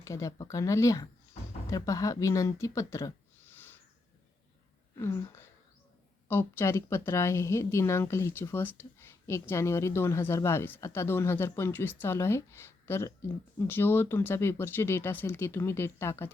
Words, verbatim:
मुख्याध्यापकांना लिहा. तर पहा, विनंतीपत्र, औपचारिक पत्र आहे हे. दिनांक लिहायची फर्स्ट एक जानेवारी दोन हजार बावीस. आता दोन हजार पंचवीस चालू आहे, तर जो तुमचा पेपरची डेट असेल ती तुम्ही डेट टाका.